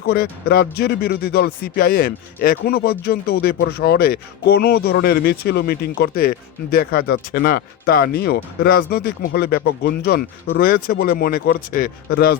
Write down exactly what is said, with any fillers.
করে রাজ্যের বিরোধী দল সিপিআইএম এখনো পর্যন্ত উদয়পুর শহরে কোনো ধরনের মিছিল ও মিটিং করতে দেখা যাচ্ছে না। তা নিয়েও রাজনৈতিক মহলে ব্যাপক গুঞ্জন রয়েছে বলে মনে করছে রাজ